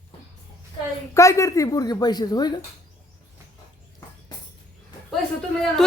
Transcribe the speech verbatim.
काय करते पोरगी पैसे होय का पैसे तुम्ही